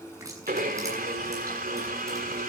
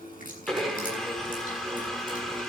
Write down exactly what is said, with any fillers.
(no speech)